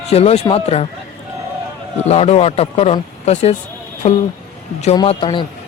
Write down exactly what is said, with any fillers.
जल्लोष मात्र लाडू वाटप करून तसेच फुल जोमात आणि